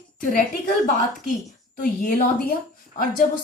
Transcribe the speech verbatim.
theoretical बात की तो ये लॉ दिया, और जब